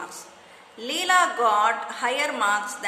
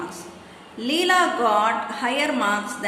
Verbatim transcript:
Leela got higher marks than